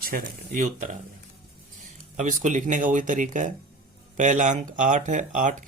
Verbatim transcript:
छह रह गया। ये उत्तर आ गया। अब इसको लिखने का वही तरीका है, पहला अंक आठ है, आठ